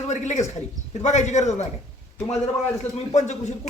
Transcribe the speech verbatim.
लगेच खाली तिथे बघायची गरज नाही. तुम्हाला जर बघायचं असलं तुम्ही पंचकृषीत